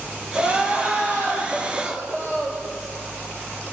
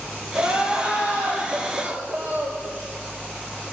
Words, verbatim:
(no speech)